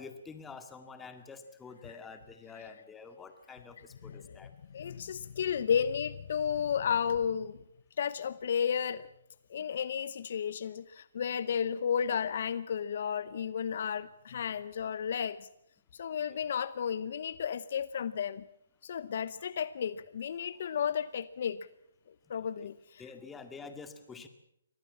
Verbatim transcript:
gifting uh, someone and just throw the, uh, the here and there. What kind of sport is that? It's a skill. They need to uh, touch a player in any situations where they'll hold our ankle or even our hands or legs. So we'll be not knowing. We need to escape from them. So that's the technique. We need to know the technique, Okay, probably. they they are they are just pushing